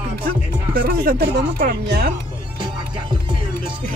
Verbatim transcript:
Terus está tardando para mear.